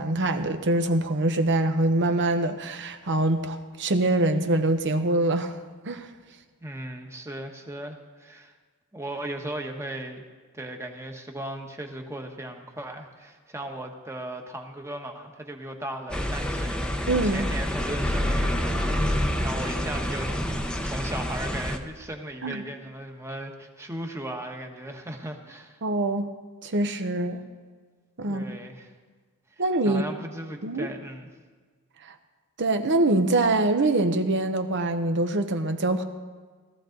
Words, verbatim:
感慨的，就是从朋友时代，然后慢慢的，然后朋身边的人基本都结婚了。嗯，是是，我有时候也会，对，感觉时光确实过得非常快。像我的堂哥嘛，他就比我大了三岁，前年他生日的时候，然后我一下子就从小孩儿感觉升了一辈，变成了什么叔叔啊，感觉。哦，确实，嗯，对，就好那你，像不知不对，嗯，嗯，对，那你在瑞典这边的话，你都是怎么交朋？